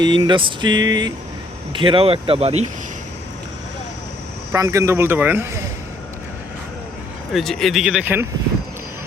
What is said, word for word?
Industry ঘেরাও একটা বাড়ি, প্রাণকেন্দ্র বলতে পারেন। এই যে এদিকে দেখেন